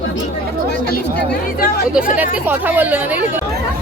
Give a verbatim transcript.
ও তোর সাথে আজকে কথা বললো না দেখি।